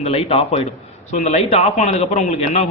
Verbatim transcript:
இந்த light off ஆகிடும். So இந்த லைட் ஆஃப் ஆனதுக்கப்புறம் உங்களுக்கு என்ன